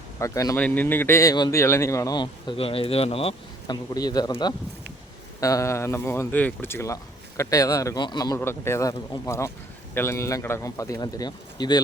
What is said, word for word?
பார்க்க நம்ம நின்றுக்கிட்டே வந்து இளநீ வேணும் அது எது வேணாலும் நம்ம குடிக்கிறதா இருந்தால் நம்ம வந்து குடிச்சிக்கலாம். கட்டையாக தான் இருக்கும், நம்மளோட கட்டையாக தான் இருக்கும். மரம் இளநீலாம் கிடக்கும், பார்த்திங்கன்னா தெரியும். இது